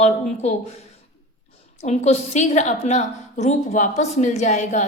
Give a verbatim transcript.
और उनको उनको शीघ्र अपना रूप वापस मिल जाएगा।